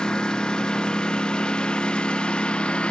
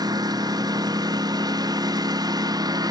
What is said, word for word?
(no speech)